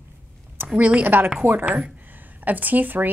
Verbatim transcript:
really about a quarter of T three.